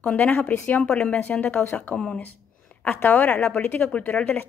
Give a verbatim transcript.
condenas a prisión por la invención de causas comunes. Hasta ahora, la política cultural del Estado